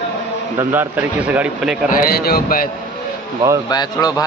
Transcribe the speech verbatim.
दमदार तरीके से गाड़ी प्ले कर रहे हैं जो बहुत बैचड़ो भाई।